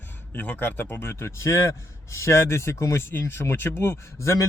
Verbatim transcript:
його карта побита, чи ще десь якомусь іншому, чи був за